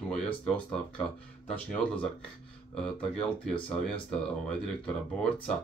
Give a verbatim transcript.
jeste ostavka, tačnije odlazak Tageltije sa mjesta ovaj, direktora Borca,